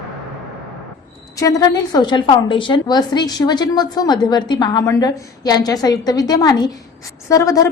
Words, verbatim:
चंद्रनील social foundation व श्री शिवजन्मोत्सव मध्यवर्ती महामंडळ यांच्या संयुक्त विद्यमाने सर्वधर्म